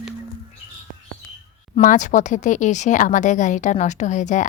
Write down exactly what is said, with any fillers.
মাঝপথেতে এসে আমাদের গাড়িটা নষ্ট হয়ে যায়।